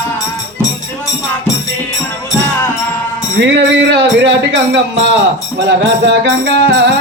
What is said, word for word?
వీర వీర విరాటి గంగమ్మ వల రాజా గంగా